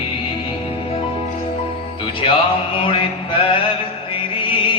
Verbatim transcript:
तुझ्यामुळे तर